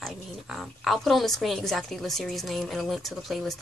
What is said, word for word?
I mean, um, I'll put on the screen exactly the series name and a link to the playlist